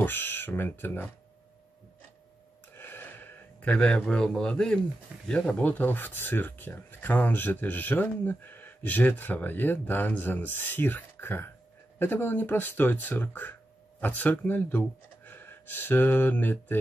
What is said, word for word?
Уж maintenant. Когда я был молодым, я работал в цирке. Quand j'étais jeune, j'ai travaillé dans un cirque. Это был не простой цирк, а цирк на льду. Ce n'était